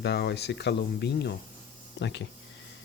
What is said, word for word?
Dá esse calombinho aqui.